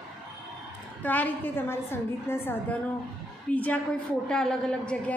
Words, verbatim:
તો આ રીતે તમારે સંગીતના સાધનો, બીજા કોઈ ફોટા અલગ અલગ જગ્યાએ